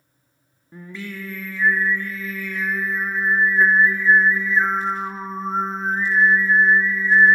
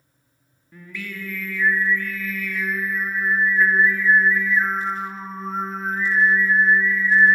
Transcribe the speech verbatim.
(no speech)